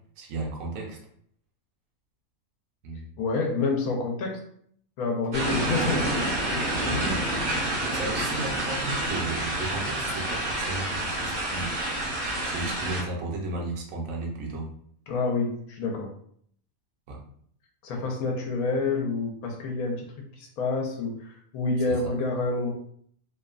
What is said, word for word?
S'il y a un contexte. Mm. Ouais, même sans contexte, tu peux aborder des vrais sujets. Ça aussi, la pratique que le contexte, c'est pas forcément quelque chose qui... C'est juste qu'il doit être abordé de manière spontanée plutôt. Ah oui, je suis d'accord. Ouais, Que ça fasse naturel ou parce qu'il y a un petit truc qui se passe ou, ou il y a c'est un ça. regard à un mot.